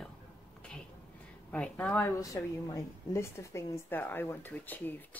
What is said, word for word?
Okay, right, now I will show you my list of things that I want to achieve